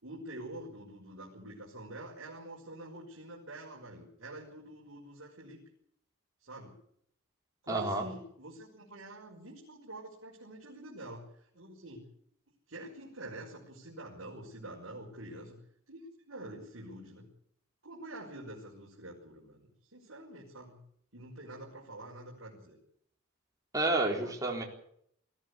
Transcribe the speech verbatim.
o teor do, do- do- da publicação dela era mostrando a rotina dela, velho. Ela e do, do, do, do Zé Felipe, sabe? Coisa Aham. assim, você acompanhar vinte e quatro horas praticamente a vida dela. Agora, assim, o que é que interessa para o cidadão, ou cidadã, ou criança? Criança se ilude, né? Acompanhar a vida dessas duas criaturas, mano. Sinceramente, sabe? E não tem nada para falar, nada para dizer. É, justamente.